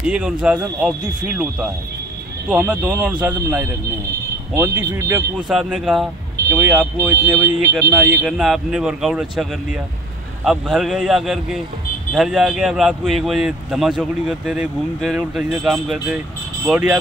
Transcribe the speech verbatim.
एक अनुशासन of the field होता है, तो हमें दोनों अनुशासन बनाए रखने हैं। ऑन दी फील्ड पे कोच साहब ने कहा कि भाई आपको इतने बजे ये करना ये करना, आपने वर्कआउट अच्छा कर लिया। अब घर गए जा कर के घर जाके अब रात को एक बजे धमा चौकड़ी करते रहे, घूमते रहे, उल्टा सीधे काम करते रहे, बॉडी